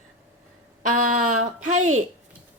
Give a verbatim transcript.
อ่าไพ่